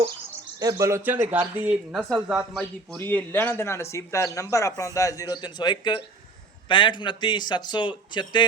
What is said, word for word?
ਇਹ ਬਲੋਚਾਂ ਦੇ ਘਰ ਦੀ ਨਸਲ ਜ਼ਾਤ ਮੱਝ ਦੀ ਪੂਰੀ ਹੈ। ਲੈਣਾ ਦੇਣਾ ਨਸੀਬ ਦਾ। ਨੰਬਰ ਆਪਣਾ ਹੁੰਦਾ ਜ਼ੀਰੋ तीन सौ एक पैंठ उनतीस सत्त सौ छिहत्तर।